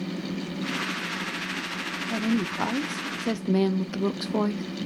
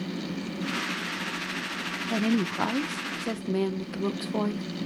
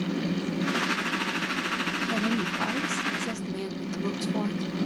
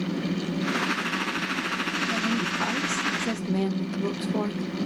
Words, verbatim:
"Got any prize?" says the man with the rope's fork.